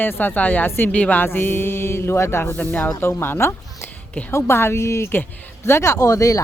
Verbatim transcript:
ဆဆရအဆင်ပြေပါစေလိုအပ်တာဟုတ်သမျှကိုသုံးပါနော်ကဲဟုတ်ပါပြီကဲဇက်ကအော်သေးလား